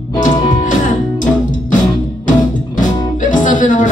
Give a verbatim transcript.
Fix up in order.